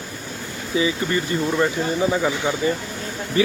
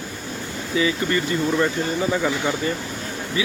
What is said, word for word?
ਤੇ ਇੱਕ ਵੀਰ ਜੀ ਹੋਰ ਬੈਠੇ ਨੇ, ਇਹਨਾਂ ਨਾਲ ਗੱਲ ਕਰਦੇ ਆ।